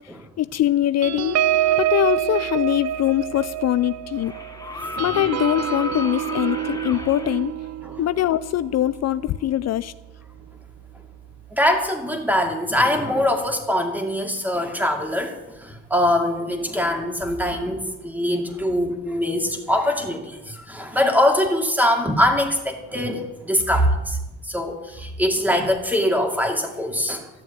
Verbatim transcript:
itinerary, but I also ha- leave room for spontaneity. But I don't want to miss anything important, but I also don't want to feel rushed. That's a good balance. I am more of a spontaneous uh, traveler, um, which can sometimes lead to missed opportunities, but also to some unexpected discoveries. So it's like a trade off, I suppose.